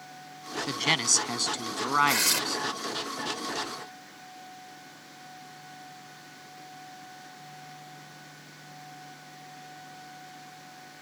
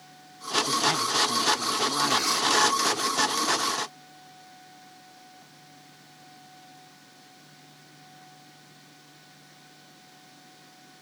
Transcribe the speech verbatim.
The bed is supposed to be dry.